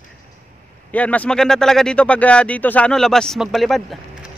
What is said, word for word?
Yan, mas maganda talaga dito pag uh, dito sa ano, labas magpalipad.